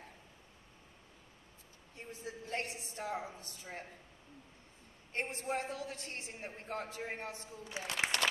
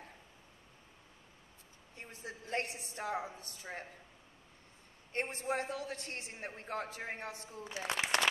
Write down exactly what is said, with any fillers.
He was the latest star on the strip. It was worth all the teasing that we got during our school days.